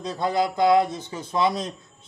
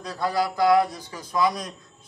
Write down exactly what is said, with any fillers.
देखा जाता है, जिसके स्वामी